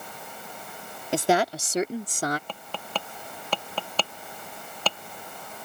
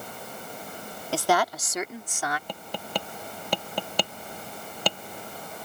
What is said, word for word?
Is that a certain sign?